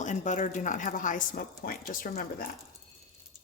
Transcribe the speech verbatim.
and butter do not have a high smoke point. Just remember that.